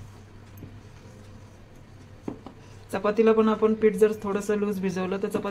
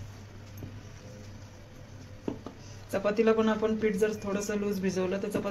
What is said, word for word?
चपातीला पण आपण पीठ जर थोडंसं लूज भिजवलं तर चपाती